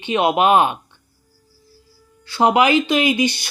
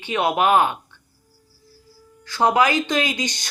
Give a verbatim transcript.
কি অবাক! সবাই তো এই দৃশ্য